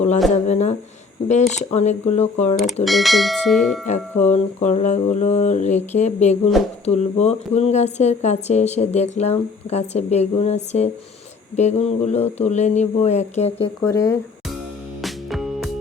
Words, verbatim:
তোলা যাবে না। বেশ অনেকগুলো করলা তুলে ফেলছি। এখন করলাগুলো রেখে বেগুন তুলবো। বেগুন গাছের কাছে এসে দেখলাম গাছে বেগুন আছে, বেগুনগুলো তুলে নিব একে একে করে।